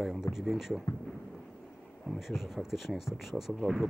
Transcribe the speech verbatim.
do dziewięciu. Myślę, że faktycznie jest to trzyosobowa grupa.